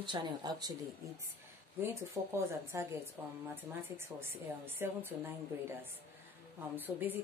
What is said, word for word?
channel actually, it's going to focus and target on mathematics for um, seven to nine graders. Um, so basically